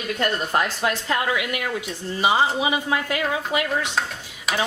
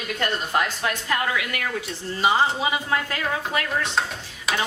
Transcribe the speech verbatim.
because of the Five Spice powder in there, which is not one of my favorite flavors. I don't